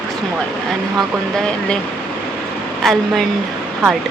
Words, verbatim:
small आणि हा कोणता आहे ले आल्मंड हार्ट